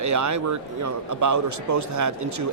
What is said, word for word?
A I we're you know, about or supposed to head into